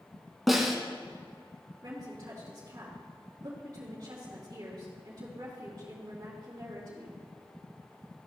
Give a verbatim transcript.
Remsen touched his cap, looked between the chestnut's ears, and took refuge in vernacularity.